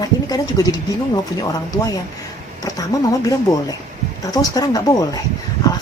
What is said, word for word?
Nah ini kadang juga jadi bingung loh punya orang tua yang pertama mama bilang boleh, tahu sekarang nggak boleh.